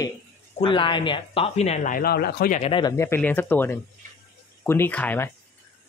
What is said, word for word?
คุณลายเนี่ยเตาะพี่แนนหลายรอบแล้วเขาอยากจะได้แบบเนี้ยไปเลี้ยงสักตัวหนึ่งคุณนี่ขายไหม